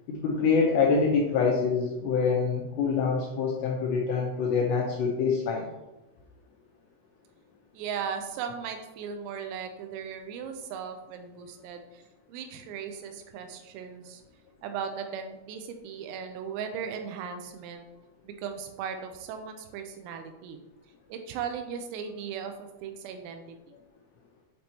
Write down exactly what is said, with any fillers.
It could create identity crisis when cooldowns force them to return to their natural baseline. Yeah, some might feel more like their real self when boosted, which raises questions about authenticity and whether enhancement becomes part of someone's personality. It challenges the idea of a fixed identity.